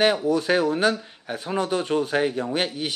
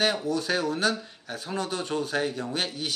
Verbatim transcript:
오세훈은 선호도 조사의 경우에 이십